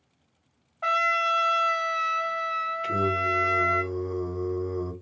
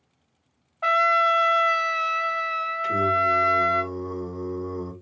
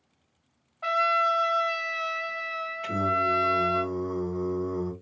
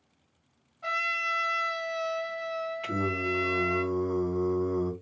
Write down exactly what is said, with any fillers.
(no speech)